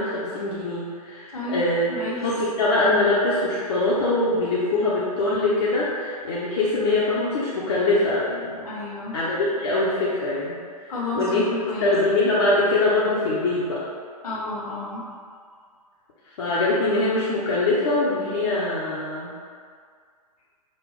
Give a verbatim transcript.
خمسين جنيه أيوه آآ بتحطّي كويس. فيها بقى الملبِّس وشوكولاتة وبيلفّوها بالتُّل كده، يعني بحيث إن هي فاهمة أنتِ مش مكلّفة، أيوه. عجبتني أوي الفكرة يعني، خلاص وإن أنتِ يبقى كويس. تستخدميها بعد كده برضه في البيت بقى. آه، آه. فعجبتني إن هي مش مكلّفة وإن هي